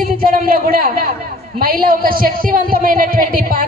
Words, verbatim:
తీర్చిదిద్దడంలో కూడా మహిళ ఒక శక్తివంతమైనటువంటి